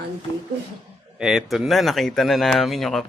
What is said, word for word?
Eto na, nakita na namin yung